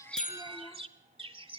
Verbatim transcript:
(no speech)